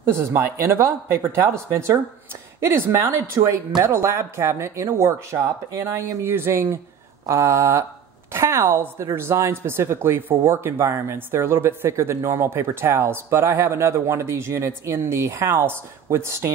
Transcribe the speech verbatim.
This is my Innova paper towel dispenser. It is mounted to a metal lab cabinet in a workshop, and I am using uh, towels that are designed specifically for work environments. They're a little bit thicker than normal paper towels, but I have another one of these units in the house with standard